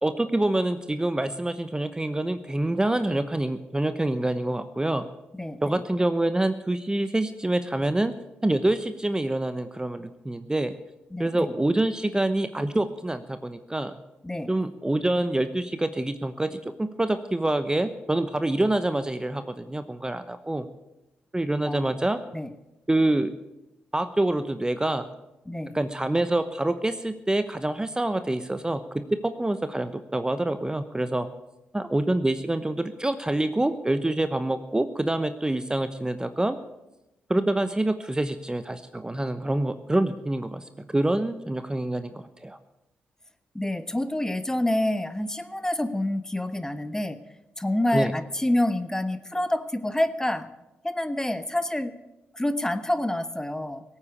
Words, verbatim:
어떻게 보면은 지금 말씀하신 저녁형 인간은 굉장한 저녁한 인 저녁형 인간인 것 같고요. 저 네네. 같은 경우에는 한 두 시 세 시쯤에 자면은 한 여덟 시쯤에 일어나는 그런 루틴인데 그래서 네네. 오전 시간이 아주 없지는 않다 보니까 네. 좀 오전 열두 시가 되기 전까지 쪼끔 프로덕티브하게 저는 바로 일어나자마자 일을 하거든요, 뭔가를 안 하고. 바로 어 일어나자마자 네. 그 과학적으로도 뇌가 네. 약간 잠에서 바로 깼을 때 가장 활성화가 돼 있어서 그때 퍼포먼스가 가장 높다고 하더라고요. 그래서 한 오전 네 시간 정도를 쭉 달리고 열두 시에 밥 먹고 그다음에 또 일상을 지내다가 그러다가 한 새벽 두세 시쯤에 다시 자곤 하는 그런 거 그런 루틴인 것 같습니다. 그런 저녁형 인간인 것 같아요. 네. 저도 예전에 한 신문에서 본 기억이 나는데 정말 네. '아침형 인간이 프로덕티브할까?' 했는데 사실 그렇지 않다고 나왔어요.